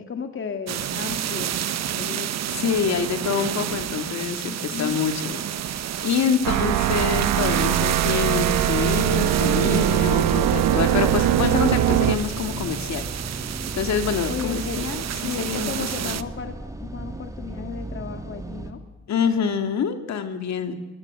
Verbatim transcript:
como que amplio. Sí, hay de todo un poco, entonces se presta mucho. Y entonces, bueno, pero pues puede ser un sector, digamos, como comercial. Entonces, bueno, ¿cómo sería? Sería como que una oportunidad de trabajo allí, ¿no? Uh-huh, también.